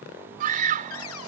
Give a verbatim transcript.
(no speech)